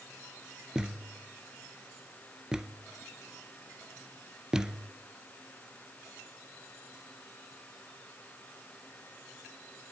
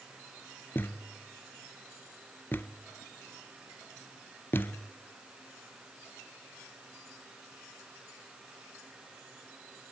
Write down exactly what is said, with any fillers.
(no speech)